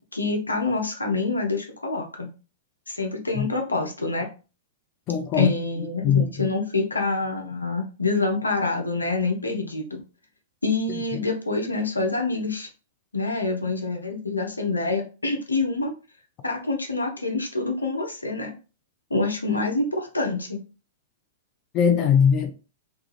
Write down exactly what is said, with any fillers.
que tá no nosso caminho é Deus que coloca. Sempre tem um propósito, né? Concordo. Eh, a gente não fica desamparado, né, nem perdido. E Uhum. depois, né, só as amigas, né, evangélicas da assembleia, e uma pra continuar aquele estudo com você, né. Eu acho o mais importante. Verdade, ver